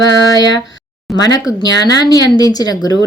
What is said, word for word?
మనకు జ్ఞానాన్ని అందించిన గురువు